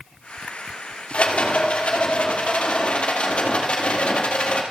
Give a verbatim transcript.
(no speech)